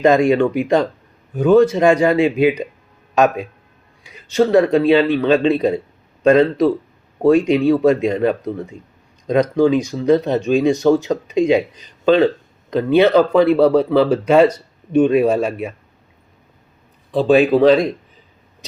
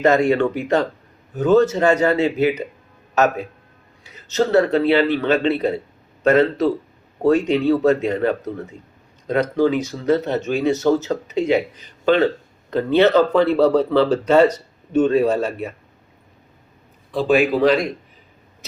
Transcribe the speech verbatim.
તારીયનો પિતા રોજ રાજાને ભેટ આપે, સુંદર કન્યાની માગણી કરે, પરંતુ કોઈ તેની ઉપર ધ્યાન આપતું નથી. રત્નોની સુંદરતા જોઈને સૌ છક થઈ જાય, પણ કન્યા આપવાની બાબતમાં બધા જ દૂર રહેવા લાગ્યા. અભય કુમારે